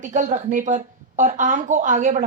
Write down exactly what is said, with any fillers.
practical रखने पर और आम को आगे बढ़ा